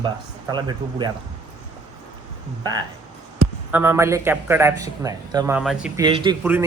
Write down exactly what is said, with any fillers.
बस चला भेटू पुढे आता, बाय. मामाला कॅपकट ॲप शिकणार तर मामाची पी एच डी पूर्ण